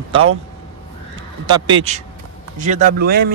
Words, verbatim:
tal. O tapete G W M